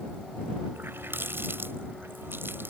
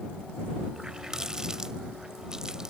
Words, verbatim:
(no speech)